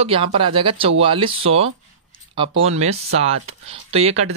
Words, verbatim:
यहाँ पर आ जाएगा चौवालीस सौ अपॉन में सात, तो ये कट